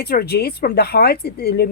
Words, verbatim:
It's from the hearts, it illuminates